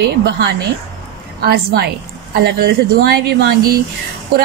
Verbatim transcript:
बहाने आजमाए, अल्लाह ताला से दुआएं भी मांगी।